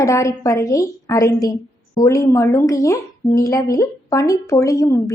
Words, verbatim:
கடாரிப்பறையை அறைந்தேன். ஒளி மழுங்கிய நிலவில் பனி பொழியும்